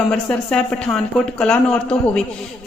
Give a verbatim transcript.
ਅੰਮ੍ਰਿਤਸਰ ਸਾਹਿਬ, ਪਠਾਨਕੋਟ, ਕਲਾਨੌਰ ਤੋਂ ਹੋਵੇ।